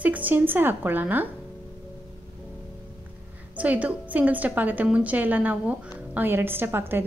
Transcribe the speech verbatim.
Six ಚೈನ್ಸೇ ಹಾಕ್ಕೊಳ್ಳೋಣ. So ಇದು single step ಆಗುತ್ತೆ. ಮುಂಚೆ ಎಲ್ಲ ನಾವು ಎರಡು ಸ್ಟೆಪ್ ಆಗ್ತಾ